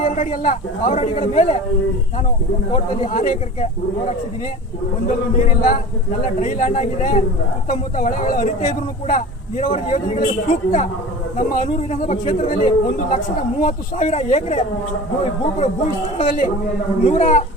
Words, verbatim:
ಎರಡು ಅಡಿ ಅಲ್ಲ ಸಾವಿರ ಅಡಿಗಳ ಮೇಲೆ ನಾನು ತೋಟದಲ್ಲಿ ಆರು ಎಕರೆಗೆ ಬೋರ್ ಹಾಕ್ಸಿದ್ದೀನಿ. ಒಂದಲ್ಲೂ ನೀರಿಲ್ಲ, ಎಲ್ಲ ಡ್ರೈ ಲ್ಯಾಂಡ್ ಆಗಿದೆ. ಸುತ್ತಮುತ್ತ ಹೊಳೆಗಳು ಹರಿತಾ ಇದ್ರು ಕೂಡ ನೀರಾವರಿ ಯೋಜನೆಗಳಿಗೆ ಸೂಕ್ತ ನಮ್ಮ ಅನೂರು ವಿಧಾನಸಭಾ ಕ್ಷೇತ್ರದಲ್ಲಿ ಒಂದು ಲಕ್ಷದ ಮೂವತ್ತು ಸಾವಿರ ಎಕರೆ ಭೂ ಭೂ ವಿಸ್ತೀರ್ಣದಲ್ಲಿ ನೂರ